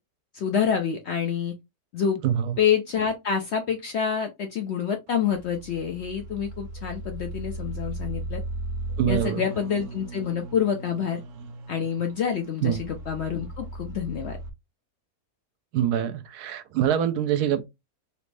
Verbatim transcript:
सुधारावी आणि हो. झोपेच्या तासापेक्षा त्याची गुणवत्ता महत्त्वाची आहे, हेही तुम्ही खूप छान पद्धतीने समजावून सांगितलंत. या बरोबर. सगळ्याबद्दल तुमचे मनःपूर्वक आभार आणि मज्जा आली तुमच्याशी हं. गप्पा मारून. खूप खूप धन्यवाद. बरं. मला पण तुमच्याशी गप